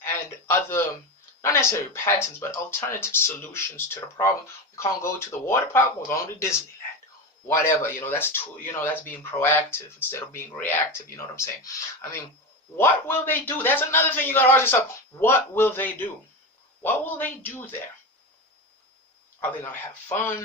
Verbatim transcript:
and other, not necessarily patterns, but alternative solutions to the problem. We can't go to the water park, we're going to Disneyland. Whatever, you know, that's too, you know, that's being proactive instead of being reactive, you know what I'm saying? I mean, what will they do? That's another thing you got to ask yourself. What will they do? What will they do there? Are they going to have fun?